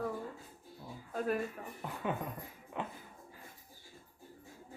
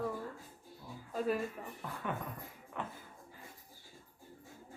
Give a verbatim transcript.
어. 어. 아 재밌다.